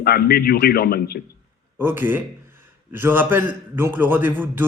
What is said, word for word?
améliorer leur mindset. Ok. Je rappelle donc le rendez-vous de